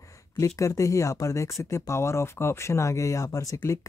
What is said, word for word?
click करते ही यहाँ पर देख सकते हैं पावर ऑफ का ऑप्शन आ गया, यहाँ पर से क्लिक